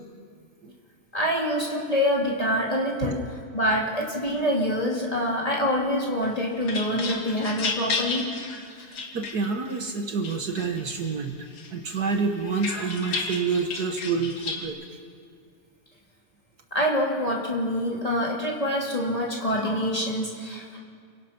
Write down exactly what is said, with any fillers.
I used to play a guitar a little, but it's been a years. Uh, I always wanted to learn the piano properly. The piano is such a versatile instrument. I tried it once and my fingers just wouldn't cooperate. I know what you mean. Uh, it requires so much coordinations.